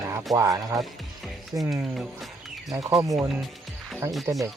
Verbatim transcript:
หนากว่านะครับซึ่งในข้อมูลทางอินเทอร์เน็ต